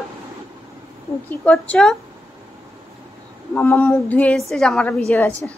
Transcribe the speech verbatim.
কি করছো? মামা মুখ ধুয়ে এসছে, জামাটা ভিজে গেছে।